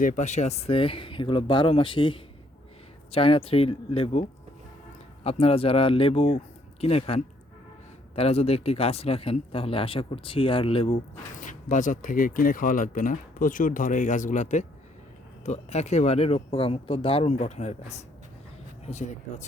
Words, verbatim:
যে পাশে আছে এগুলো বারো মাসি চায়না থ্রি লেবু। আপনারা যারা লেবু কিনে খান তারা যদি একটি গাছ রাখেন তাহলে আশা করছি আর লেবু বাজার থেকে কিনে খাওয়া লাগবে না। প্রচুর ধরে এই গাছগুলাতে, তো একেবারে রোগ পোকামুক্ত, দারুণ গঠনের গাছ। এই যে দেখতে পাচ্ছেন।